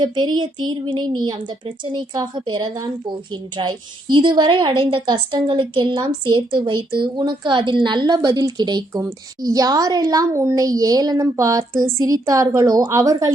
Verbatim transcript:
பெரிய தீர்வினை நீ அந்த பிரச்சனைக்காக பெறதான் போகின்றாய். இதுவரை அடைந்த கஷ்டங்களுக்கெல்லாம் சேர்த்து வைத்து உனக்கு அதில் நல்ல பதில் கிடைக்கும். யாரெல்லாம் உன்னை ஏளனம் பார்த்து சிரித்தார்களோ அவர்கள்